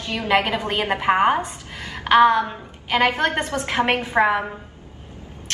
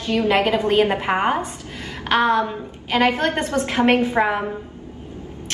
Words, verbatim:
you negatively in the past. Um, and I feel like this was coming from